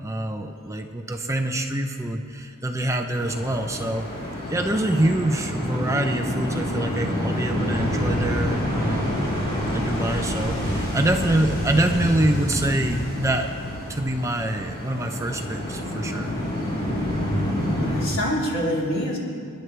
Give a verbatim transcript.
uh, like with the famous street food that they have there as well. So yeah, there's a huge variety of foods I feel like I'll be able to enjoy there um, in Dubai. So I definitely, I definitely would say that to be my one of my first picks for sure. It sounds really amazing.